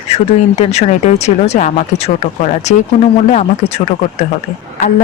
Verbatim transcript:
শুধু ইন্টেনশন এটাই ছিল যে আমাকে ছোট করা, যে কোনো মূল্যে আমাকে ছোট করতে হবে। আল্লাহ